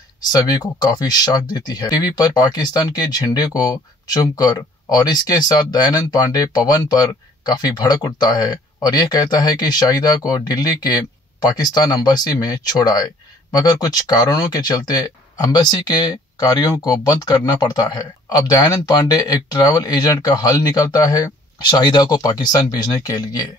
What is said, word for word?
सभी को काफी शॉक देती है। टीवी पर पाकिस्तान के झंडे को चूमकर और इसके साथ दयानंद पांडे पवन पर काफी भड़क उठता है और यह कहता है कि शाहिदा को दिल्ली के पाकिस्तान एम्बेसी में छोड़ाए, मगर कुछ कारणों के चलते एम्बेसी के कार्यों को बंद करना पड़ता है। अब दयानंद पांडे एक ट्रैवल एजेंट का हल निकालता है शाहिदा को पाकिस्तान भेजने के लिए।